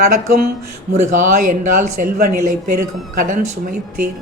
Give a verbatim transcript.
நடக்கும். முருகா என்றால் செல்வ நிலை பெருகும், கடன் சுமை தீரும்.